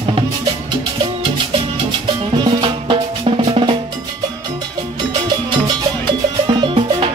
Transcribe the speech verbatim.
(no speech)